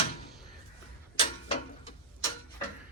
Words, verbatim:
(no speech)